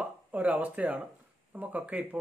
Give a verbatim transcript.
ഒരവസ്ഥയാണ് നമുക്കൊക്കെ ഇപ്പോൾ